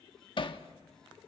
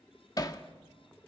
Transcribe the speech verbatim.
(no speech)